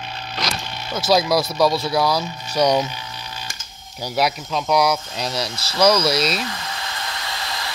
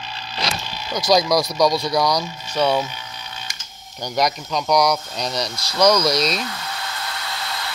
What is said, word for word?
Looks like most of the bubbles are gone, so turn the vacuum pump off, and then slowly